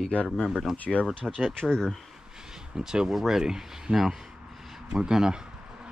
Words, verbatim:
You gotta remember, don't you ever touch that trigger until we're ready. Now, we're gonna